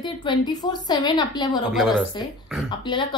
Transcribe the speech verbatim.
ते twenty four seven आपल्या बरोबर असते. आपल्याला